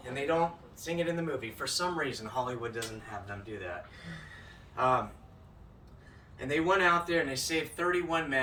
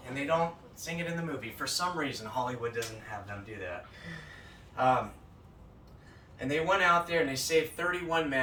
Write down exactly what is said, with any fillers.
and they don't sing it in the movie. For some reason, Hollywood doesn't have them do that. Um, and they went out there and they saved thirty-one men.